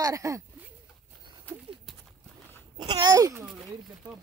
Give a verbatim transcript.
Ơi.